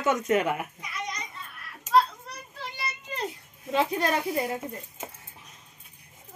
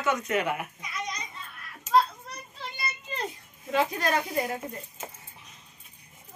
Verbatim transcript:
କରୁଛି ଏରା ରଖିଦେ ରଖିଦେ ରଖିଦେ